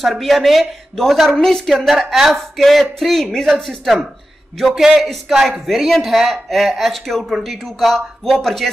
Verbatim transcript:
Serbia ने दो हज़ार उन्नीस के अंदर एफ के थ्री मिसाइल सिस्टम जो कि इसका एक वेरिएंट है एच के यू ट्वेंटी टू का वो परचेज